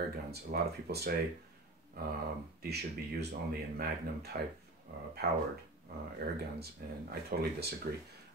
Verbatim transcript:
air guns. A lot of people say um, these should be used only in Magnum type uh, powered uh, air guns, and I totally disagree.